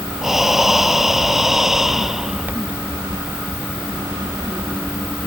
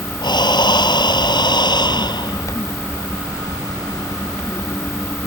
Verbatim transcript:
(no speech)